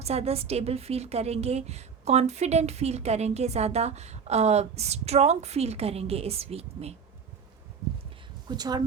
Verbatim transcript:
ज़्यादा stable feel करेंगे, confident feel करेंगे, ज़्यादा स्ट्रॉन्ग फील करेंगे इस वीक में। कुछ और